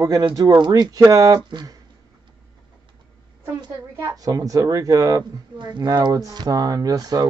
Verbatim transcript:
We're going to do a recap. Someone said recap? Someone said recap. Now it's time. Yes, I